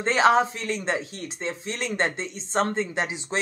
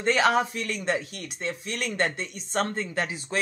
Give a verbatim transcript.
They are feeling that heat. They're feeling that there is something that is going